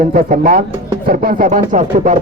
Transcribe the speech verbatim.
त्यांचा सन्मान सरपंच साहेबांच्या हस्ते पार